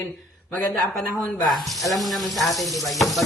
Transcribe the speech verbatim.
Maganda ang panahon ba? Alam mo naman sa atin, di ba? Yung